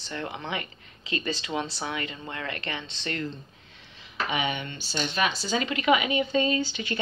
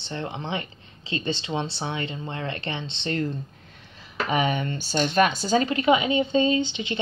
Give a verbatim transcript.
So I might keep this to one side and wear it again soon. Um, so that's, has anybody got any of these? Did you get